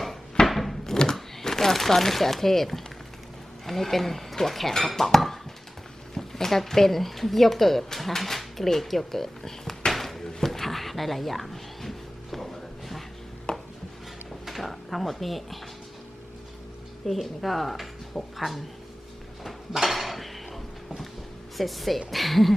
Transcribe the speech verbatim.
ก็ซอสมะเขือเทศอันนี้เป็นถั่วแขกกระป๋องนี่ก็เป็นโยเกิร์ตนะเกรกโยเกิร์ตค่ะหลายๆอย่างนะก็ทั้งหมดนี้ที่เห็นก็หกพันบาทเศษ